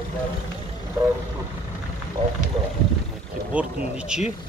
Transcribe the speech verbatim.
Bordun içi